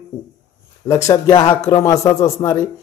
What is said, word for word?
लक्षात घ्या, हा क्रम असाच असणार आहे.